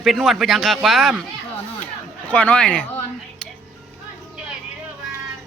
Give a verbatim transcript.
เป็นนวดไปยังกากบ้ามข้อน้อยข้อน้อยเนี่ย